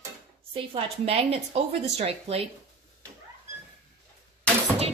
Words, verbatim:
safe latch magnets over the strike plate.